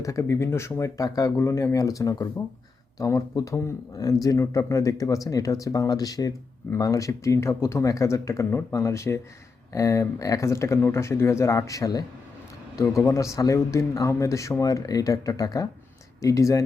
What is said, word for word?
থাকা বিভিন্ন সময়ের টাকাগুলো নিয়ে আমি আলোচনা করব। তো আমার প্রথম যে নোটটা আপনারা দেখতে পাচ্ছেন এটা হচ্ছে বাংলাদেশের বাংলাদেশে প্রিন্ট হওয়া প্রথম এক হাজার টাকার নোট। বাংলাদেশে এক হাজার টাকার নোট আসে দুই হাজার আট সালে। তো গভর্নর সালেউদ্দিন আহমেদের সময়ের এইটা একটা টাকা। এই ডিজাইন